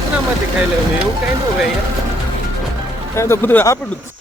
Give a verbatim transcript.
ખાઈ લેવું એવું કઈ ન હોય. તો બધું આપણું